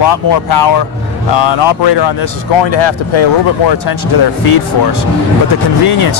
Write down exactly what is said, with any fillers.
A lot more power. Uh, an operator on this is going to have to pay a little bit more attention to their feed force, but the convenience